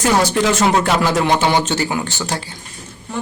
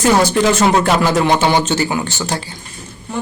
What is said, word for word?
Hospital সম্পর্কে আপনাদের মতামত যদি কোনো কিছু থাকে।